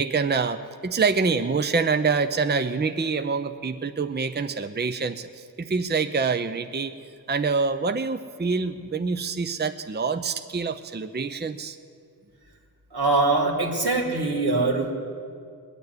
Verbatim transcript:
Like an uh, it's like an emotion, and uh, it's an uh, unity among people to make and celebrations. It feels like uh, unity. And uh, what do you feel when you see such large scale of celebrations? Uh, exactly. Uh,